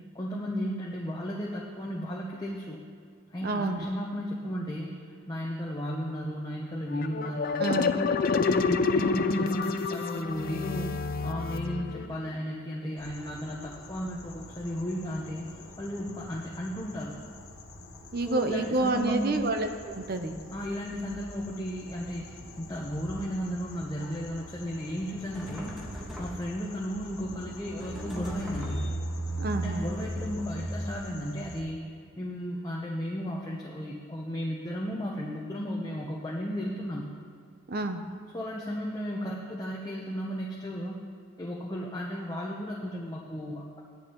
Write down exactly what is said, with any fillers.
కొంతమందేంటంటే వాళ్ళదే తప్పని వాళ్ళకి తెలుసు. అయినా అవును. క్షమాపణ చెప్పమంటే, నా ఎనకాల వాళ్ళున్నారు, నా ఎనకాల వీళ్ళున్నారు. నేను చెప్పాలి నేను ఆహ్, నేనెందుకు చెప్పాలి ఆయనకి అంటే ఆయన నాకన్నా తక్కువ అన్నట్టు ఒక్కొక్కసారి ఊహిక అంటే వాళ్ళు ప అంటే అంటుంటారు. సో, ఈగో, ఇలాంటి ఈగో అనేది సందర్భంలో వాళ్ళకి ఉంటది. ఆ! ఇలాంటి సందర్భం ఒకటి అంటే ఇంత ఘోరమైన సందర్భం నాకు జరగలేదు గానీ ఒకసారి నేను ఏం చూసానంటే, మా ఫ్రెండ్ తను ఇంకొకళ్ళకి ఎవరితో గొడవయింది. ఆ! అంటే గొడవ ఎట్లా ఎట్లా స్టార్ట్ అయిందంటే అది మేము అంటే మేము మా ఫ్రెండ్స్ ఓయ్ మేమిద్దరము మా ఫ్రెండ్ ముగ్గురము మేము ఒక బండి మీద వెళ్తున్నాం. ఆ! సో, అలాంటి సమయంలో మేము కరెక్ట్ దారికే వెళ్తున్నాము. నెక్స్ట్ ఒక్కొక్కళ్ళు అంటే వాళ్ళు కూడా కొంచెం మాకు